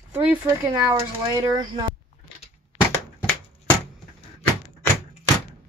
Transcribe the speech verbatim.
Three freaking hours later, no.